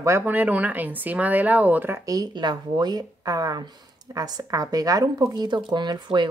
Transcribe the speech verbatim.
Voy a poner una encima de la otra y las voy a, a, a pegar un poquito con el fuego